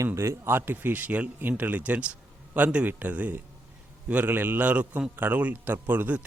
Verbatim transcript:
இன்று artificial intelligence வந்துவிட்டது. இவர்கள் எல்லாருக்கும் கடவுள் தற்பொழுது